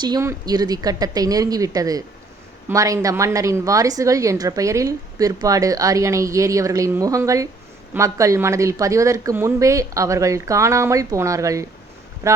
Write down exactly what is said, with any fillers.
ஆட்சியும் இறுதி கட்டத்தை நெருங்கிவிட்டது. மறைந்த மன்னரின் வாரிசுகள் என்ற பெயரில் பிற்பாடு அரியணை ஏறியவர்களின் முகங்கள் மக்கள் மனதில் பதிவதற்கு முன்பே அவர்கள் காணாமல் போனார்கள்.